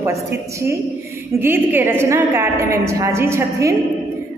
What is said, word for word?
उपस्थित छी। गीत के रचनाकार एम एम झा जी छथिन।